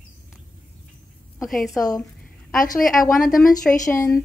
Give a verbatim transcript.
Okay, so actually I want a demonstration